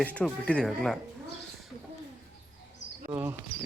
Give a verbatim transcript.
ಎಷ್ಟು ಬಿಟ್ಟಿದ್ದೀವಿ ಅಗಲ.